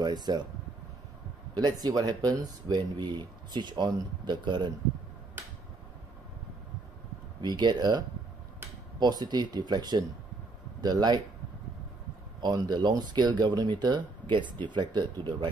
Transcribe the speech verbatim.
by itself. So let's see what happens when we switch on the current. We get a positive deflection. The light on the long scale galvanometer gets deflected to the right.